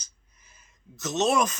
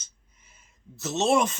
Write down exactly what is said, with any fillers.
glorify